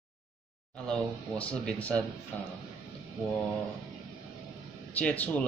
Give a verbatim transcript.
Hello， 我是Vincent，呃，我接触了